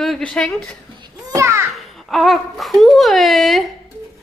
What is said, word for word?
geschenkt? Ja. Oh, cool.